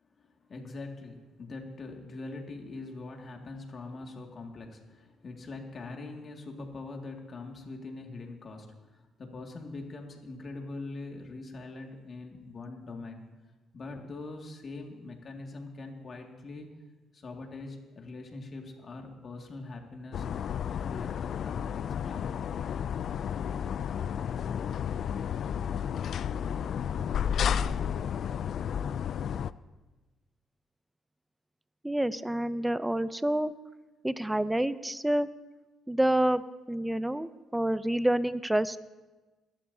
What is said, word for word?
Exactly. That uh, duality is what happens trauma so complex. It's like carrying a superpower that comes within a hidden cost. The person becomes incredibly resilient in one domain, but those same mechanism can quietly sabotage relationships or personal happiness if left unexplained. Yes, and uh, also it highlights uh, the you know uh, relearning trust.